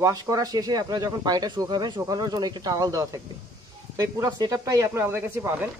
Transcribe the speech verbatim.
Wash করা শেষে আপনারা যখন পানিটা শুকাবেন, শুকানোর জন্য একটু টাওয়াল দেওয়া থাকবে। তো এই পুরো সেটআপটাই আপনারা আমাদের কাছে পাবেন।